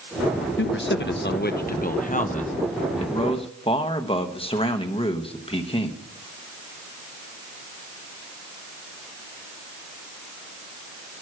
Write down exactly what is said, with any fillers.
Too precipitous on which to build houses, it rose far above the surrounding roofs of Peking.